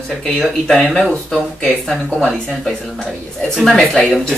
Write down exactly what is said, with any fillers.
Ser querido, y también me gustó que es también como Alicia en el País de las Maravillas. Es una mezcla ahí de muchas